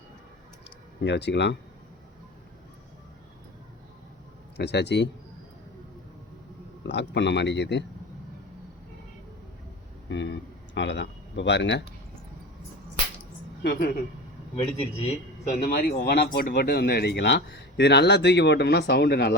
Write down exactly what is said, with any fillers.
இங்கே வச்சுக்கலாம். வச்சாச்சு. லாக் பண்ண மாட்டேங்குது. ம் அவ்வளோதான். இப்போ பாருங்கள் வெடிச்சிருச்சு. ஸோ இந்த மாதிரி ஒவ்வொன்றா போட்டு போட்டு வந்து வெடிக்கலாம். இது நல்லா தூக்கி போட்டோம்னா சவுண்டு நல்லா